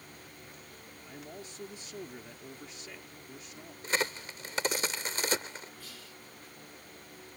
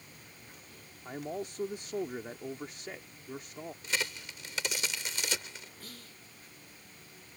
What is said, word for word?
I am also the soldier that overset your stalker.